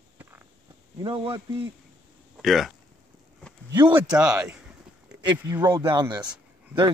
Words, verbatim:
You know what, Pete? Yeah. You would die if you rolled down this.